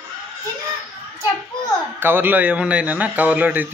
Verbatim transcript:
కవర్లో ఏమున్నాయి నాన్న? కవర్లో